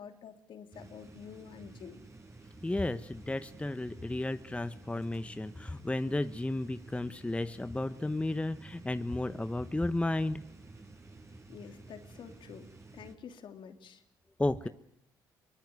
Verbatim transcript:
lot of things about you and gym. Yes, that's the l- real transformation when the gym becomes less about the mirror and more about your mind. Yes, that's so true. Thank you so much. Okay.